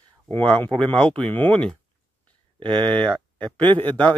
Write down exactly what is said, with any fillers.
uma, um problema autoimune, é, é, é, dá,